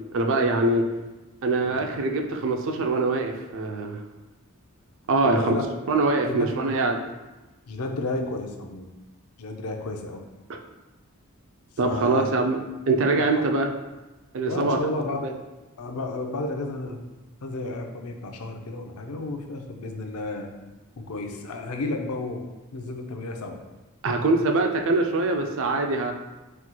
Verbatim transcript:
انا بقى يعني انا اخر جبت خمستاشر وانا واقف. اه يا خمستاشر وانا واقف مش وانا قاعد. جيتات دراعي كويس أوي، جيتات دراعي كويس أوي. ف طب خلاص يا عم، انت راجع امتى بقى لا إن شاء الاصابه؟ الله بعد بعد بعد الأجازة هنزل الحمام بتاع شهر كده ولا حاجة، وفي الآخر بإذن الله أكون كويس. هجيلك بقى وننزل التمرين سوا. هكون سبقتك انا شويه بس عادي. ها